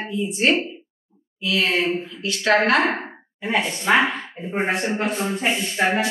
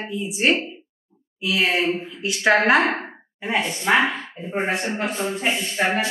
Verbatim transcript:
Is external हैन। यसमा reproduction कस्तो हुन्छ एक्सटर्नल